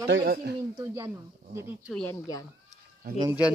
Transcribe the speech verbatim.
Yan may siminto dyan, oh. Diretso yan dyan. Hanggang dyan.